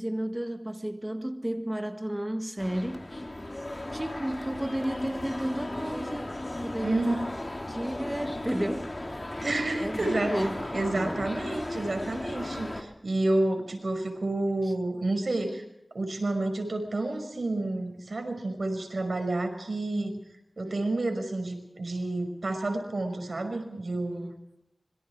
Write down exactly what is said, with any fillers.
dizer, meu Deus, eu passei tanto tempo maratonando série, tipo, que eu poderia ter feito outra coisa. Poderia estar aqui, né? Entendeu? Exa- Exatamente, exatamente. E eu, tipo, eu fico, não sei, ultimamente eu tô tão assim, sabe, com coisa de trabalhar que eu tenho medo, assim, de, de passar do ponto, sabe? De eu